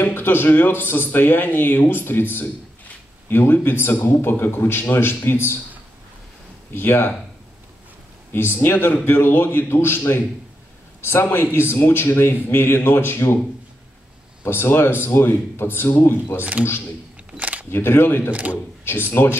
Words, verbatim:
Тем, кто живет в состоянии устрицы и лыбится глупо, как ручной шпиц, я из недр берлоги душной, самой измученной в мире ночью, посылаю свой поцелуй воздушный, ядреный такой, чесночный.